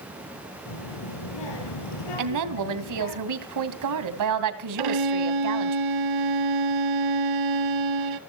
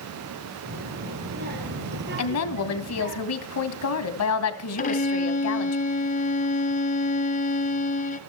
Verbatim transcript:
And then woman feels her weak point guarded by all that casuistry of gallantry.